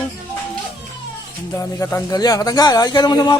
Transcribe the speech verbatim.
Ang dami katanggal yan. Katanggal, ay ka naman sa mga